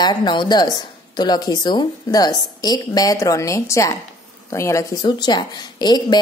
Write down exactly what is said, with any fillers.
આઠ નવ દસ તો લખીશું દસ. એક બે ત્રણ ને ચાર તો અહીંયા લખીશું ચાર. એક બે